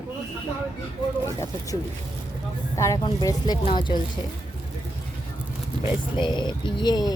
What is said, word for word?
দেখো চুড়ি, তার এখন ব্রেসলেট নেওয়া চলছে। ব্রেসলেট ইয়ে